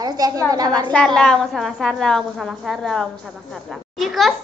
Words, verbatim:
Ahora estoy haciendo la barriga. Vamos a amasarla, vamos a amasarla, vamos a amasarla, vamos a amasarla. Chicos,